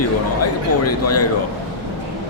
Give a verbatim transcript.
ဒီဘောနော်အဲ့အပေါ်တွေသွားရိုက်တော့